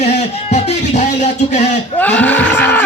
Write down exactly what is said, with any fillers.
पति विधायक रह चुके हैं।